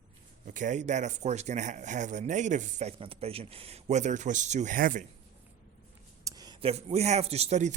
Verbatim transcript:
Okay, that of course is going to ha- have a negative effect on the patient, whether it was too heavy. That we have to study